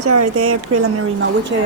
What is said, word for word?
这儿的 preliminary 嘛，我觉得